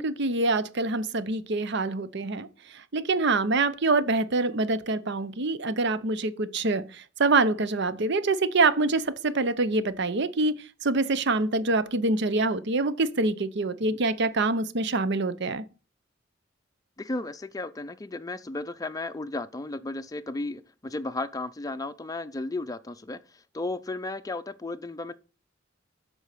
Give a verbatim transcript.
क्योंकि ये आजकल हम सभी के हाल होते हैं। लेकिन हाँ, मैं आपकी और बेहतर मदद कर पाऊँगी अगर आप मुझे कुछ सवालों का जवाब दे दें। जैसे कि आप मुझे सबसे पहले तो ये बताइए कि सुबह से शाम तक जो आपकी दिनचर्या होती है, वो किस तरीके की होती है? क्या-क्या काम उसमें शामिल होते हैं? देखिए, वैसे क्या होता है ना कि जब मैं सुबह तो ख़ैर मैं उठ जाता हूँ लगभग जैसे कभी मुझे बाहर काम से जाना हो तो मैं जल्दी उठ जाता हूँ सुबह। तो फिर मैं क्या होता है पूरे दिन भर मैं